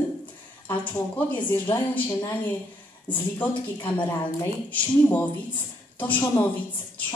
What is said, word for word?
a członkowie zjeżdżają się na nie z Ligotki Kameralnej, Śmiłowic, Toszonowic,